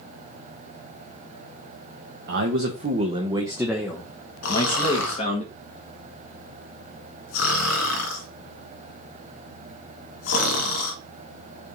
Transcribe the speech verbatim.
I was a fool and wasted ale. My slaves found it.